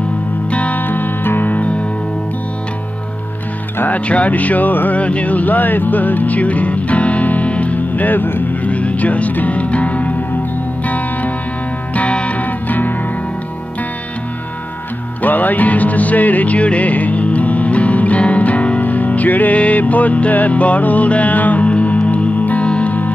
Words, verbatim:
I tried to show her a new life, but Judy never adjusted. Well, I used to say to Judy, Judy, put that bottle down.